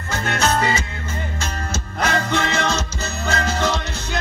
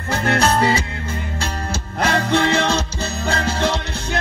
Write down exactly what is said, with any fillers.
Este,